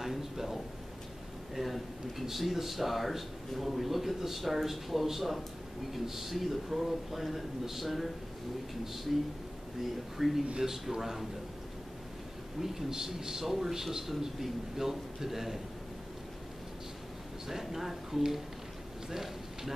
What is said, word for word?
Orion's belt, and we can see the stars, and when we look at the stars close up, we can see the protoplanet in the center, and we can see the accreting disk around it. We can see solar systems being built today. Is that not cool? Is that